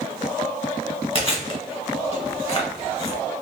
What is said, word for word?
(no speech)